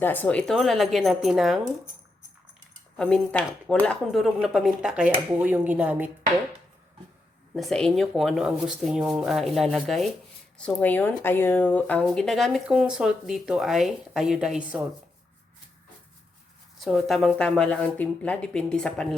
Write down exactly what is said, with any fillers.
So, ito, lalagyan natin ng paminta. Wala akong durog na paminta, kaya buo yung ginamit ko. Nasa inyo kung ano ang gusto nyong uh, ilalagay. So, ngayon, ayo, ang ginagamit kong salt dito ay iodized salt. So, tamang-tama lang ang timpla, depende sa panlasa.